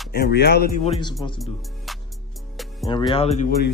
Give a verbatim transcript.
In reality, what are you supposed to do? In reality, what are you